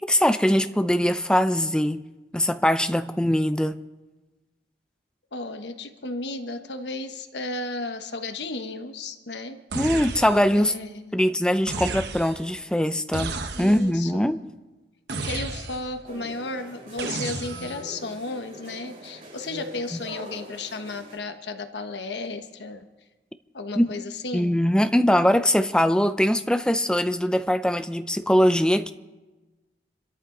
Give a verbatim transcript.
O que que você acha que a gente poderia fazer nessa parte da comida? Olha, de comida, talvez, hã, salgadinhos, né. Hum, salgadinhos fritos, né? A gente compra pronto de festa. Isso. Uhum. Que aí o foco maior vão ser as interações, né. Você já pensou em alguém para chamar para pra dar palestra, alguma coisa assim? Uhum. Então, agora que você falou, tem uns professores do departamento de psicologia